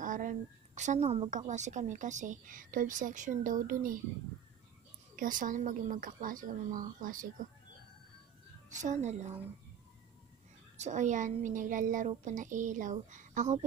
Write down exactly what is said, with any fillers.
Aral, sana magkaklase kami kasi twelve section daw dun eh. Kaya sana maging magkaklase kami mga klase ko. Sana lang. So ayan, may naglalaro pa na ilaw. Ako